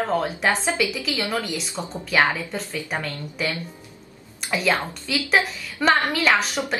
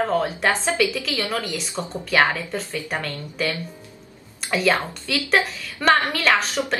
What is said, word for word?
volta sapete che io non riesco a copiare perfettamente gli outfit, ma mi lascio